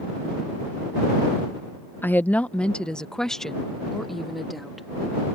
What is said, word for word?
I had not meant it as a question, or even a doubt.